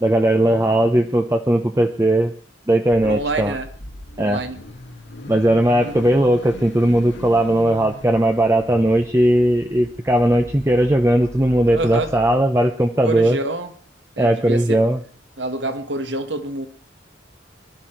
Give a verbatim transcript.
da galera Lan House e foi passando pro P C da internet e Online, tal. né? É. Online. Mas era uma época bem louca, assim, todo mundo colava no Lan House que era mais barato à noite e, e ficava a noite inteira jogando, todo mundo dentro da Aham. sala, vários computadores. Corujão. É, É, devia ser. Corujão. Alugava um corujão todo mundo.